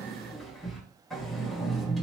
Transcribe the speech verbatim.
(no speech)